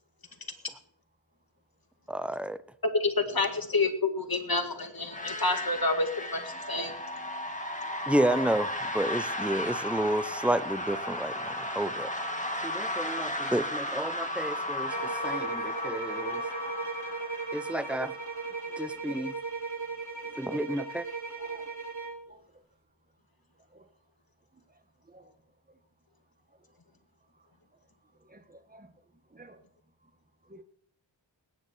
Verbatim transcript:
All right. It just attaches to your Google email, and, and your password is always pretty much the same. Yeah, I know, but it's yeah, it's a little slightly different right now. Hold up. See, that's what I'm not going to make all my passwords the same because it's like I just be forgetting the password.